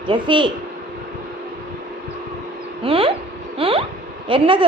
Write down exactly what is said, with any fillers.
ஜெசி ம் ம் என்னது